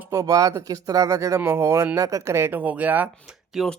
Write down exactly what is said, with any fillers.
ਉਸ ਤੋਂ ਬਾਅਦ ਕਿਸ ਤਰ੍ਹਾਂ ਦਾ ਜਿਹੜਾ ਮਾਹੌਲ ਇੰਨਾ ਕੁ ਕ੍ਰੀਏਟ ਹੋ ਗਿਆ ਕਿ ਉਸ